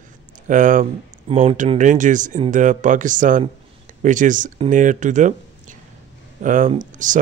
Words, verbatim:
um, mountain ranges in the Pakistan, which is near to the um,